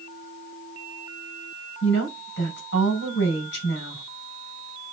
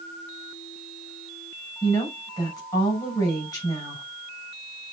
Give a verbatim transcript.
You know, that's all the rage now.